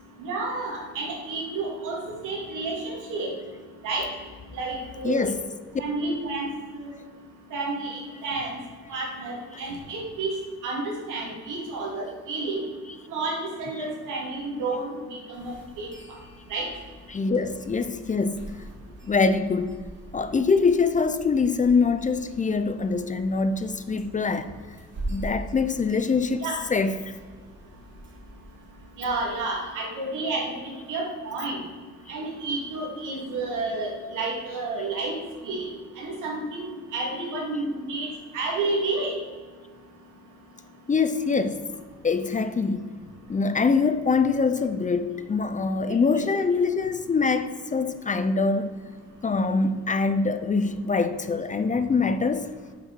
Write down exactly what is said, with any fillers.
Yeah, and it, you also stay relationship, right? Like uh, Yes. family, friends, uh, family, friends, partner, and if we s- understand each other's feeling, small misunderstanding don't become a big fight, right? Yes, yes, yes. Very good. Uh, it teaches us to listen, not just hear to understand, not just reply. That makes relationships Yeah, safe. yeah, yeah. I totally agree with your point. And ego is uh, like a life skill and something everyone needs every day. Yes, yes, exactly. Mm, And your point is also great. M- Uh, emotional intelligence makes us kinder, calm, and vis- vital, and that matters